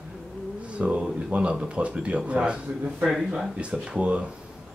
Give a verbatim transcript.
So it's one of the possibility of course. Yeah, it's the ferry, right? It's the poor